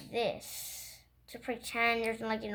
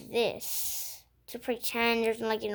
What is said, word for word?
this to pretend there's like an